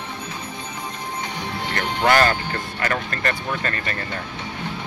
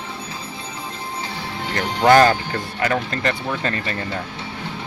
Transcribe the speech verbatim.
We get robbed because I don't think that's worth anything in there.